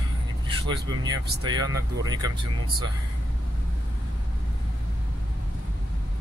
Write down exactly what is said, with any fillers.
Не пришлось бы мне постоянно к дворникам тянуться.